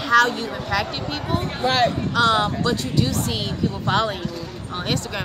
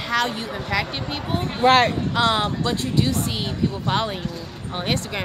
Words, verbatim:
how you've impacted people. Right. Um, but you do see people following you on Instagram